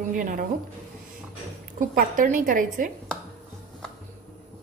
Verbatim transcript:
घेणार आहोत. खूप पातळ नाही करायचे.